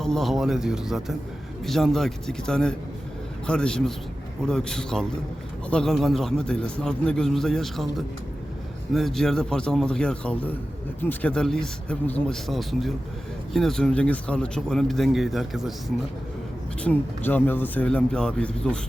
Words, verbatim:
Allah havale ediyoruz zaten. Bir can daha gitti. İki tane kardeşimiz orada öksüz kaldı. Allah gani rahmet eylesin. Ardında gözümüzde yaş kaldı. Ne ciğerde parçalamadık yer kaldı. Hepimiz kederliyiz. Hepimizin başı sağ olsun diyorum. Yine söyleyeyim, Cengiz Karlı çok önemli bir dengeydi herkes açısından. Bütün camiada sevilen bir abiydi, bir dost.